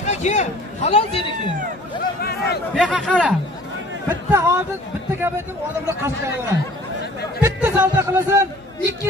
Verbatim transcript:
Halol seniki. Bu yoqqa qara. Bitta hozir bitta kabetim odamlar qasqayveradi. Bitta savdo qilasan, ikki